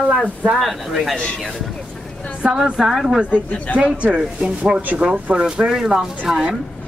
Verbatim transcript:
Salazar Bridge. Salazar was the dictator in Portugal for a very long time.